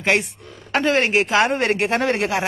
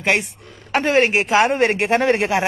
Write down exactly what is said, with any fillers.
guys, ando verengeka, ando verengeka, ando verengeka.